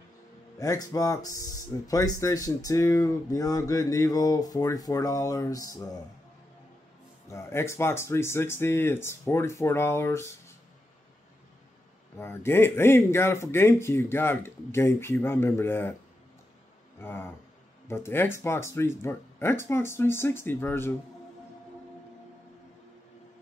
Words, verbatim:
Xbox and PlayStation two, Beyond Good and Evil, forty-four dollars. Uh, uh, Xbox three sixty, it's forty-four dollars. Uh, game, they even got it for GameCube. God, GameCube, I remember that. Uh, but the Xbox three, Xbox three sixty version,